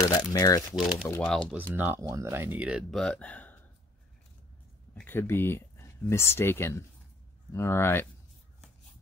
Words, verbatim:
that Marith Will of the Wild was not one that I needed, but I could be mistaken. All right.